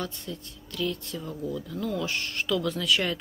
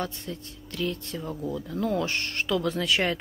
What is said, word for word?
двадцать третьего года. Ну, что обозначает